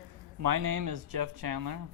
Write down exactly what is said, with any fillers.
My name is Jeff Chandler